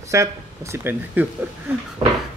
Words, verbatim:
Set, masih pendek.